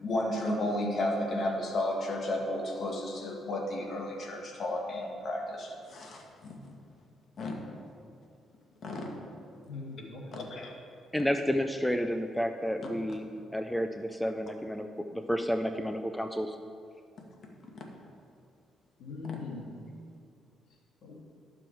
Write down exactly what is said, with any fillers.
one true holy Catholic and Apostolic Church that holds closest to what the early church taught and practiced. And that's demonstrated in the fact that we adhere to the seven ecumenical, the first seven ecumenical councils.